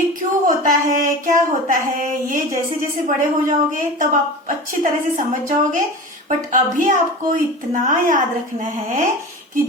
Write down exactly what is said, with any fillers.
क्यों होता है, क्या होता है, ये जैसे जैसे बड़े हो जाओगे तब आप अच्छी तरह से समझ जाओगे। बट अभी आपको इतना याद रखना है कि